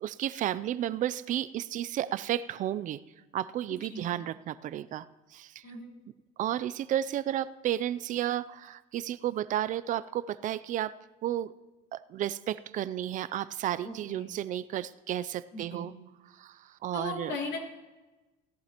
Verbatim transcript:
उसकी family members भी इस चीज़ से अफ़ेक्ट होंगे, आपको ये भी जी। ध्यान रखना पड़ेगा। हुँ, हुँ। और इसी तरह से अगर आप पेरेंट्स या किसी को बता रहे हैं तो आपको पता है कि आपको अ, रिस्पेक्ट करनी है, आप सारी चीज़ ओके। उनसे नहीं कर कह सकते हो। जी। तो और कहीं न